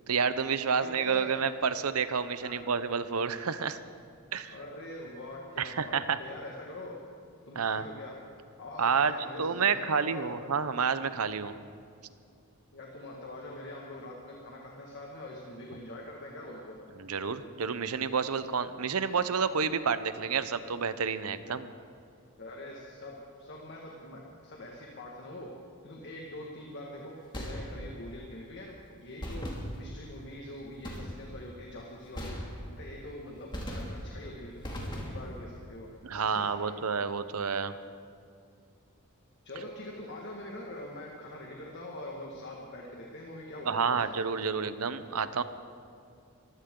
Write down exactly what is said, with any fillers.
तो यार तुम विश्वास नहीं करोगे, मैं परसों देखा हूँ मिशन इम्पॉसिबल फोर। अरे वाह क्या बात है, तो यार ऐसा करो, तुम फ्री हो हाँ, क्या? आज आज आज तो मैं खाली हूँ, हाँ हाँ, मैं आज मैं खाली हूँ। यार तुम तब आ जाओ मेरे यहाँ, हम लोग रात में खाना खाते हैं साथ में और इस मूवी को एंजॉय करते हैं, क्या बोलते हो? जरूर जरूर, मिशन इम्पॉसिबल कौन, मिशन इम्पॉसिबल का कोई भी पार्ट देख लेंगे यार, सब तो बेहतरीन है एकदम। अरे सब सब मैं, तो मैं, सब ऐसे पार्ट्स हैं ना वो, कि तुम एक दो तीन बार देखो, तुम्हें कभी बोरियत नहीं होगी यार। यही जो मिस्ट्री मूवीज हो, ये सस्पेंस वाली होती है, जासूसी वाली, तो ये तो मतलब अच्छा ही होती है, तुम दो तीन बार भी देख सकते हो। हाँ वो तो है, वो तो है। चलो ठीक है, तुम आ जाओ मेरे घर, मैं खाना रेडी करता हूँ और हम लोग साथ में बैठ के देखते हैं मूवी, क्या हाँ बोलते हो? हाँ, जरूर जरूर, एकदम आता हूँ।